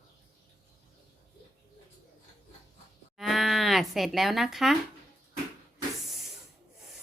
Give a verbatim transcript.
อ่าเสร็จแล้วนะคะ